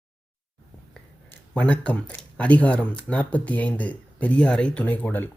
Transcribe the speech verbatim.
வணக்கம். அதிகாரம் நாற்பத்தி ஐந்து. பெரியாரை துணைக்கோடல்.